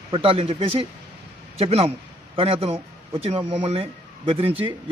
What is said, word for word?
పెట్టాలి అని చెప్పేసి చెప్పినాము. కానీ అతను వచ్చి మమ్మల్ని బెదిరించి